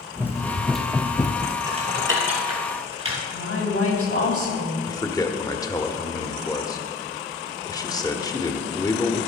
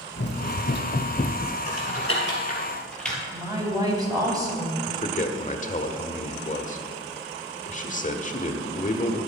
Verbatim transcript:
My wife's awesome. I forget when I tell her how many it was. She said she didn't wiggle the